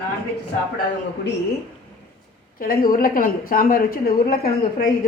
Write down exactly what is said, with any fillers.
non veg சாப்பிடாதவங்க கூடி கிழங்கு உருளைக்கிழங்கு சாம்பார் வச்சு இந்த உருளைக்கிழங்கு ஃப்ரை இது